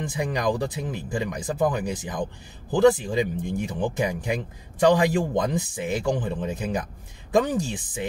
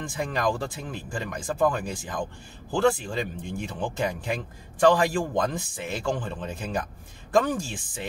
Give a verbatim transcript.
青啊，好多青年佢哋迷失方向嘅時候，好多時佢哋唔願意同屋企人傾，就係要揾社工去同佢哋傾噶。咁而社